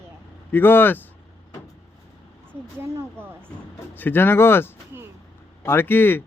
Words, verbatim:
কি গোস? সুজানা গোস। সুজানা গোস? হ্যাঁ। আর কি?